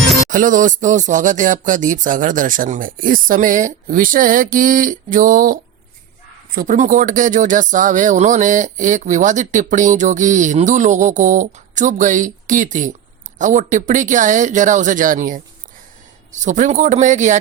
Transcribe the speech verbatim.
Hello दोस्तों, स्वागत है आपका दीप सागर दर्शन में। इस समय विषय है कि जो सुप्रीम कोर्ट के जो जज साहब है, उन्होंने एक विवादित टिप्पणी जो कि हिंदू लोगों को चुभ गई की थी। अब वो टिप्पणी क्या है, जरा उसे जानिए। सुप्रीम कोर्ट में एक